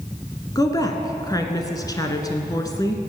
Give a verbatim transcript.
"Go back," cried Missus Chatterton hoarsely.